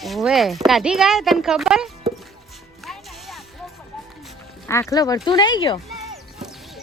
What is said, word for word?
ઓવે કાઢી ગયા તને ખબર આખલો પર તું નહીં ગયો